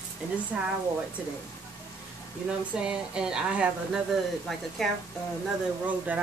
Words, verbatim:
And this is how I wore it today. You know what I'm saying? And I have another, like a cap, uh, another robe that I